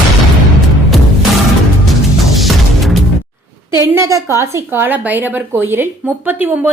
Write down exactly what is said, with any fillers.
தென்னக காசி கால பைரவர் கோயிலில் முப்பத்தி ஒன்பது